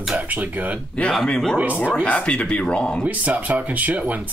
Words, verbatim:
is actually good. Yeah, yeah I mean, we, we're, we, we're we, happy to be wrong. We stopped talking shit when